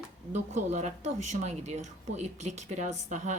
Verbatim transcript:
doku olarak da hoşuma gidiyor. Bu iplik biraz daha